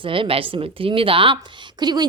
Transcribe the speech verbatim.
말씀을 드립니다. 그리고